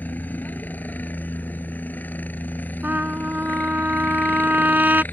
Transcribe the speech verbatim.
(no speech)